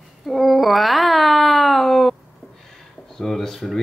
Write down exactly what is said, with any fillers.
Wow! So, das für Luis.